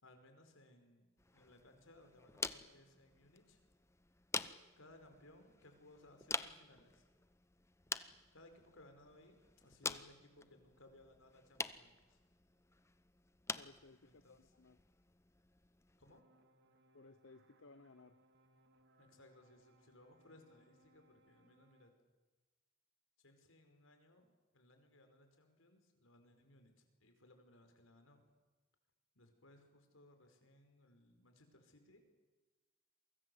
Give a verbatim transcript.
al menos en, en la cancha donde me acuerdo que es en Múnich, cada campeón que ha jugado, o sea, ha sido finales. Cada equipo que ha ganado ahí ha sido un equipo que nunca había ganado la Champions League. Por estadística van a ganar. ¿Cómo? Por estadística van a ganar. Exacto, si, si lo vamos por estadística, porque al menos, mira, Chelsea en un año, el año que ganó la Champions, lo ganó en Múnich, y fue la primera vez que la ganó. Después, justo recién, el Manchester City